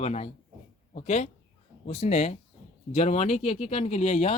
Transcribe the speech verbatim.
बनाई। ओके, उसने जर्मनी के एकीकरण के लिए यह